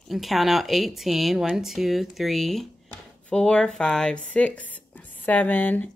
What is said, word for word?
And count out eighteen. one, two, three, four, five, six, seven,